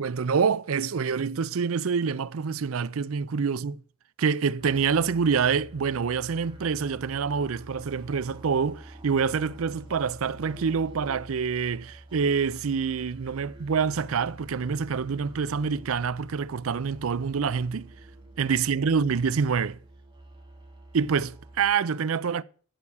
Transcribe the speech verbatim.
Cuento, no, es, hoy ahorita estoy en ese dilema profesional que es bien curioso, que eh, tenía la seguridad de, bueno, voy a hacer empresa, ya tenía la madurez para hacer empresa, todo, y voy a hacer empresas para estar tranquilo, para que eh, si no me puedan sacar, porque a mí me sacaron de una empresa americana porque recortaron en todo el mundo la gente, en diciembre de dos mil diecinueve. Y pues, ah, yo tenía toda la